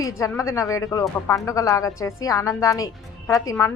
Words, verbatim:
ఈ జన్మదిన వేడుకలు ఒక పండుగలాగా చేసి ఆనందాన్ని ప్రతి